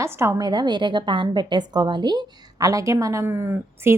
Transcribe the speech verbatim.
Stove మీద వేరేగా pan పెట్టేసుకోవాలి. అలాగే మనం సీ